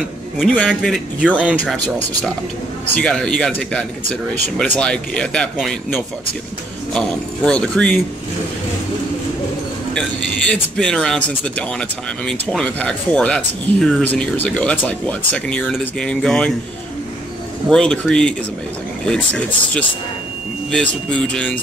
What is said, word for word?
When you activate it, your own traps are also stopped. So you gotta you gotta take that into consideration. But it's like at that point, no fucks given. Um, Royal Decree. It's been around since the dawn of time. I mean, Tournament Pack four, that's years and years ago. That's like, what, second year into this game going? Mm-hmm. Royal Decree is amazing. It's it's just this with Boojins.